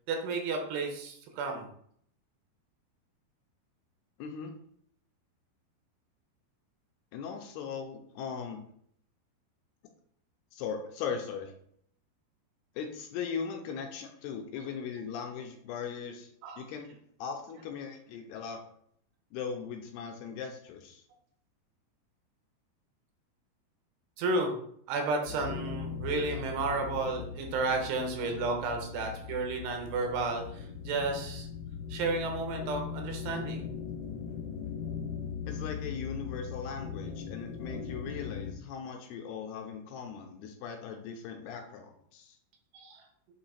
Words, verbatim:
that make you a place to come. Mm-hmm. And also, um, sorry, sorry, sorry. It's the human connection too. Even within language barriers, you can often communicate a lot, though with smiles and gestures. True, I've had some really memorable interactions with locals that purely nonverbal, just sharing a moment of understanding. It's like a universal language, and it makes you realize how much we all have in common, despite our different backgrounds.